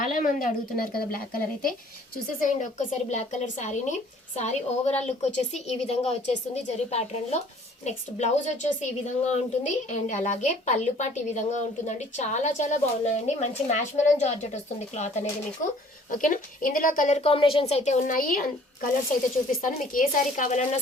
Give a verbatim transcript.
చాలా మంది అడుగుతున్నారు కదా బ్లాక్ కలర్ అయితే చూసేసేయండి ఒక్కసారి black colour సారీని. Sorry overall look వచ్చేసి ఈ విధంగా వచ్చేస్తుంది జరీ ప్యాటర్న్ లో. నెక్స్ట్ బ్లౌజ్ వచ్చేసి ఈ విధంగా ఉంటుంది అండ్ అలాగే పళ్ళు పాటు ఈ విధంగా ఉంటుందండి. చాలా చాలా బాగున్నాయండి. మంచి మ్యాష్ మెలన్ జార్జెట్ వస్తుంది క్లాత్ అనేది మీకు. ఓకేనా, ఇందులో కలర్ కాంబినేషన్స్ అయితే ఉన్నాయి, కలర్స్ అయితే చూపిస్తాను. మీకు ఏ సారీ కావాలన్నా